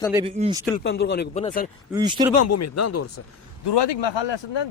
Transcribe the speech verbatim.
qanday bir uyushtirilib ham turgani yo'q. Bu narsani uyushtirib ham bo'lmaydi-da, to'g'risi. Durvadik mahallasidan